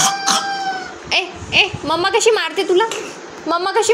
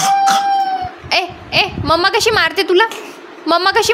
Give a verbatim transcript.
ए ए mamma कशी मारते तुला, मम्मा कशी